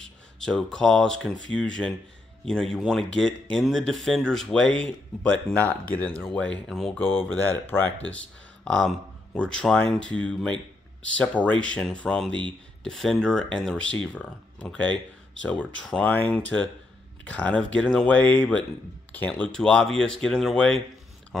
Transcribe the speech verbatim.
So cause confusion. You know, you want to get in the defender's way, but not get in their way. And we'll go over that at practice. Um, we're trying to make separation from the defender and the receiver. Okay, so we're trying to kind of get in their way, but can't look too obvious, get in their way.